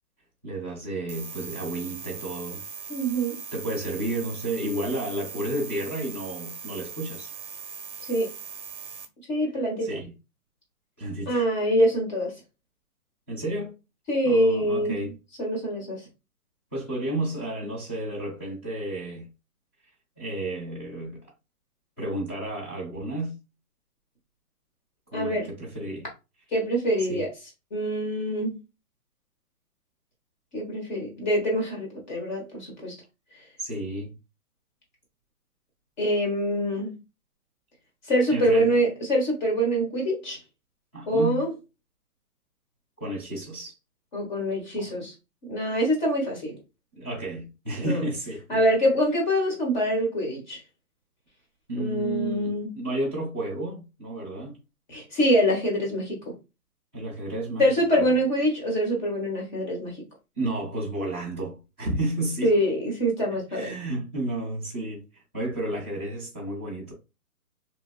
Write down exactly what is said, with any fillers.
le das de, pues, agüita y todo. Ujú. Te puede servir, no sé, igual la, la cubres de tierra y no, no la escuchas. Sí, sí, plantita. Sí, plantita. Ah, ellas son todas. ¿En serio? Oh, ok. Sí, solo son esas. Pues podríamos, ah, no sé, de repente eh, preguntar a algunas, A como de qué ver, preferir. ¿qué Sí, preferirías? Mm, ¿qué preferi de tema Harry Potter, ¿verdad? Por supuesto. sí, Em, ¿ser súper bueno, enfrente. e ser súper bueno en Quidditch Ajá, o con hechizos. o con Oh, hechizos? No, eso está muy fácil. ok, No. sí. A ver, ¿qué con qué podemos comparar el Quidditch? Mm, Mm, no hay otro juego, ¿no? ¿Verdad? sí, el ajedrez mágico. El ajedrez ¿Ser súper bueno mágico. en Quidditch o ser súper bueno en ajedrez mágico? No, pues volando. Sí. Sí, sí está más padre. No, sí. Oye, pero el ajedrez está muy bonito.